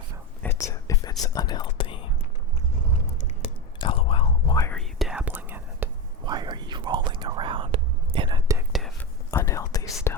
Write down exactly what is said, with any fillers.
It's if it's unhealthy, LOL, why are you dabbling in it? Why are you rolling around in addictive, unhealthy stuff?